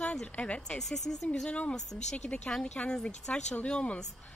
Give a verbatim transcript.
Güzeldir, evet. Sesinizin güzel olması, bir şekilde kendi kendinize gitar çalıyor olmanız,